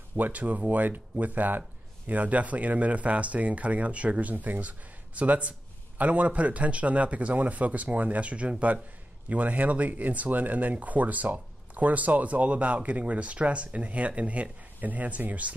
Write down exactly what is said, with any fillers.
what to avoid with that. You know, definitely intermittent fasting and cutting out sugars and things. So that's, I don't want to put attention on that because I want to focus more on the estrogen, but you want to handle the insulin and then cortisol. Cortisol is all about getting rid of stress and enhan enhan enhancing your sleep.